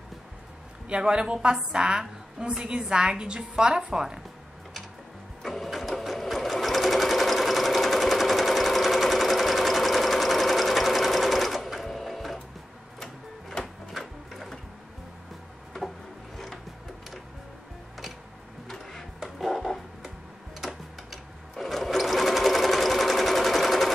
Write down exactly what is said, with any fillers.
E agora eu vou passar um zigue-zague de fora a fora.